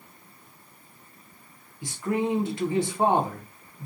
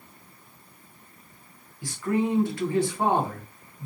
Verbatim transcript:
He screamed to his father,